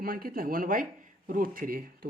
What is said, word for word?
मान कितना है वन बाई रूट थ्री। तो